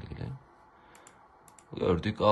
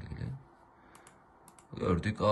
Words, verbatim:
Gördük.